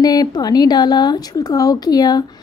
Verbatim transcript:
ने पानी डाला, छिड़काव किया